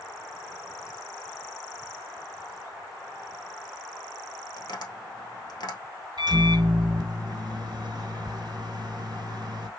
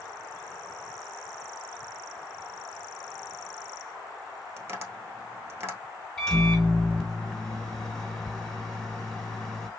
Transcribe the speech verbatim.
(no speech)